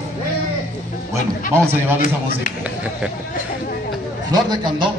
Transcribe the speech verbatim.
Bueno, vamos a llevarle esa música. Flor de Candón.